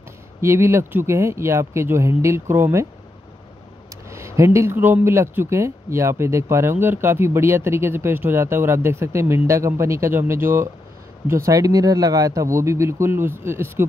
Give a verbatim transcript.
ये भी लग चुके हैं। ये आपके जो हैंडल क्रोम है, हैंडल क्रोम भी लग चुके हैं, ये आप ये देख पा रहे होंगे और काफ़ी बढ़िया तरीके से पेस्ट हो जाता है। और आप देख सकते हैं मिंडा कंपनी का जो हमने जो जो साइड मिरर लगाया था वो भी बिल्कुल उस इसके